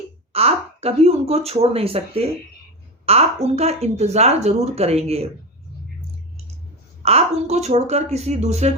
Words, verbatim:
आप कभी उनको छोड़ नहीं सकते, आप उनका इंतजार जरूर करेंगे। आप उनको छोड़कर किसी दूसरे